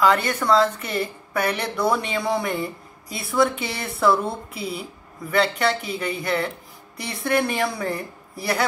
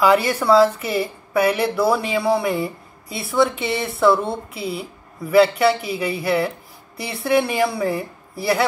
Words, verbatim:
आर्य समाज के पहले दो नियमों में ईश्वर के स्वरूप की व्याख्या की गई है। तीसरे नियम में यह